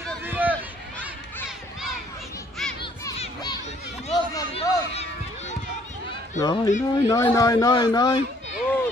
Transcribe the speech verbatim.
Nein, nein, nein, nein, nein, nein.